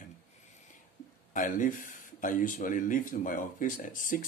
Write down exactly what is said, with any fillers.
I leave. I usually leave to my office at six